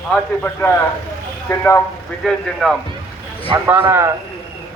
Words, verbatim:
ஆட்சி பெற்ற சின்னம் விஜய் சின்னம். அன்பான